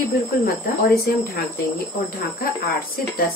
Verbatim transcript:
बिल्कुल मत और इसे हम ढक देंगे और ढककर आठ से दस